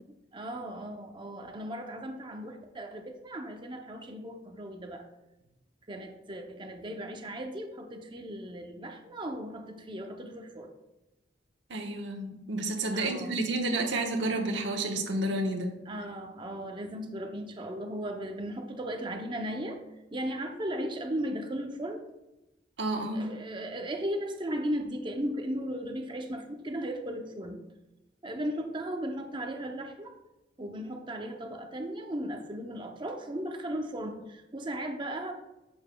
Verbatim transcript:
اه اه اه انا مره اتعزمت عند واحده قريبتنا، عملت لنا الحواوشي اللي هو الكهراوي ده بقى. كانت كانت جايبه عيش عادي وحطيت فيه اللحمه وحطيت فيه وحطيته في الفرن. ايوه، بس تصدقي انت اه خليتيني دلوقتي عايزه اجرب الحواوشي الاسكندراني ده. اه اه لازم تجربيه ان شاء الله. هو ب- بنحط طبقه العجينه نيه، يعني عارفه العيش قبل ما يدخله الفرن. اه اه. آه، هي نفس العجينه دي، كانه كانه رغيف عيش مفروض كده هيدخل الفرن. آه، بنحطها وبنحط عليها اللحمه، وبنحط عليها طبقه تانية ونقفله من الاطراف وندخله الفرن. وساعات بقى